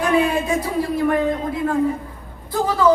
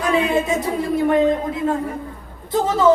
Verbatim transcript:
대통령님을 우리는 적어도